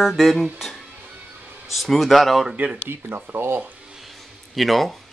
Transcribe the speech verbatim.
didn't smooth that out or get it deep enough at all, you know.